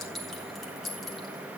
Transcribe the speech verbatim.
(no speech)